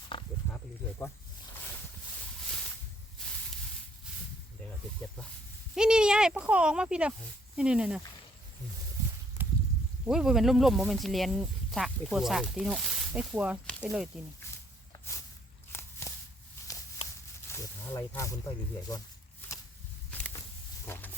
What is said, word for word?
เก็บขาไปเรื่อยๆก่อนเดี๋ยวเจ็บๆป่ะนี่นี่ยายประคองมาพี่เด้อนี่นี่นี่อุ้ยมันล่มๆมันสิเลียนสะทัวสะตีโน่ไปทัวไปเลยตีนี่เดี๋ยวหาอะไรทางคนไปเรื่อยๆก่อน